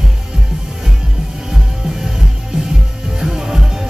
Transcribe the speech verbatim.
(no speech)